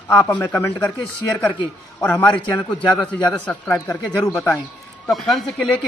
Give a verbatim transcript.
आप हमें कमेंट करके, शेयर करके और हमारे चैनल को ज़्यादा से ज़्यादा सब्सक्राइब करके ज़रूर बताएं। तो कंस के लेके